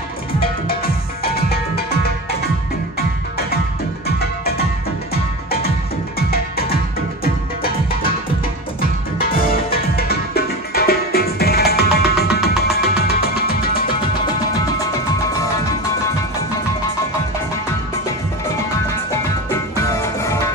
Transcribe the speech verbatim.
(no speech)